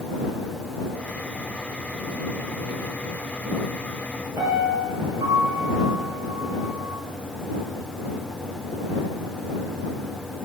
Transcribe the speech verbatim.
(no speech)